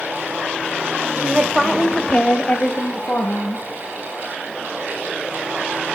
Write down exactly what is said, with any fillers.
We had finally prepared everything beforehand.